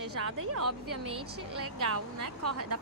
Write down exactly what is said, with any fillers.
planejada e, obviamente, legal, né? Corre...